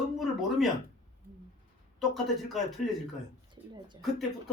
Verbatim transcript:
선물을 모르면 똑같아질까요? 틀려질까요? 틀려져. 그때부터